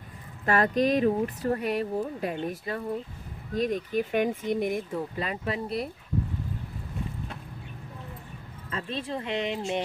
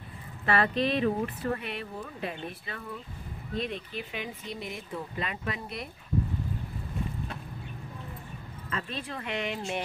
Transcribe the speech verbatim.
ताकि रूट्स जो हैं वो डैमेज ना हो। ये देखिए फ्रेंड्स, ये मेरे दो प्लांट बन गए। अभी जो है मैं